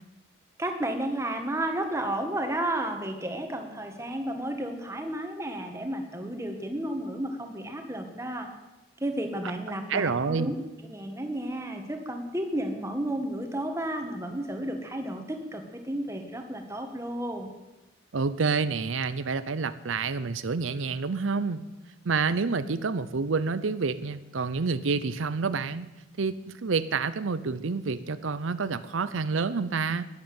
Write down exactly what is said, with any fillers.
Cách bạn đang làm á, rất là ổn rồi đó, vì trẻ cần thời gian và môi trường thoải mái nè, để mà tự điều chỉnh ngôn ngữ mà không bị áp lực đó. Cái việc mà bạn lặp Đã lại theo rồi. đúng nhẹ nhàng đó nha, giúp con tiếp nhận mỗi ngôn ngữ tốt á, mà vẫn giữ được thái độ tích cực với tiếng Việt rất là tốt luôn. OK nè, như vậy là phải lặp lại rồi mình sửa nhẹ nhàng, đúng không? Mà nếu mà chỉ có một phụ huynh nói tiếng Việt nha, còn những người kia thì không đó bạn, thì cái việc tạo cái môi trường tiếng Việt cho con á có gặp khó khăn lớn không ta?